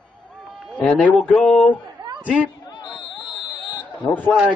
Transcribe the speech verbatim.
And they will go deep. No flag.